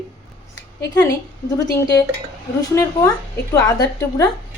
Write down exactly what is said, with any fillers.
এখানে দুটো তিনটে রসুনের কোয়া, একটু আদার টুকরা,